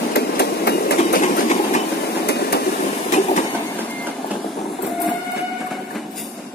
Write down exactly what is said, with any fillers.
(no speech)